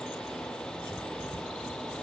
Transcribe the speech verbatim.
(no speech)